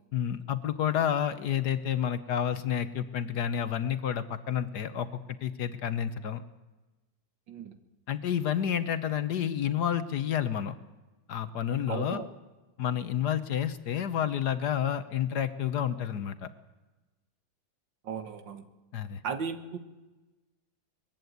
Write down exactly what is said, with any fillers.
హ్మ్. అప్పుడు కూడా ఏదైతే మనకు కావాల్సిన ఎక్విప్‌మెంట్ గాని అవన్నీ కూడా పక్కనుంటే ఒక్కొక్కటి చేతికి అందించడం. హ్మ్. అంటే ఇవన్నీ ఏంటంటేనండి ఇన్వాల్వ్ చెయ్యాలి మనం. ఆ పనుల్లో అవును. మనం ఇన్వాల్వ్ చేస్తే వాళ్ళు ఇలాగా ఇంటరాక్టివ్‌గా ఉంటారనమాట. అవునవునవును. అదే. అది ఇప్పుడు